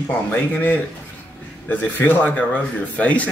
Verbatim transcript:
keep on making it? Does it feel like I rubbed your face in